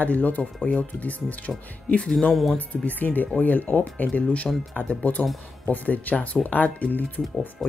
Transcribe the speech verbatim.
add a lot of oil to this mixture if you do not want to be seeing the oil up and the lotion at the bottom of the jar. So add a little of oil.